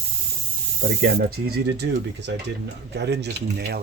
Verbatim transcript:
But again, that's easy to do because I didn't, I didn't just nail